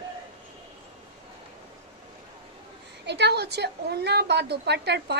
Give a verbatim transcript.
এটা হচ্ছে ওড়না বা দোপাট্টার